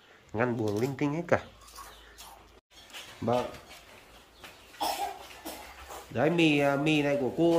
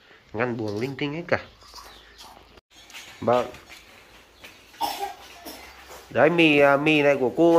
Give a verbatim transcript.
ngăn buồng linh tinh hết cả. Vâng. Đấy, mì mì này của cô